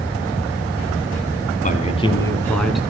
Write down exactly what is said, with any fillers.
Oh, you're keeping me applied.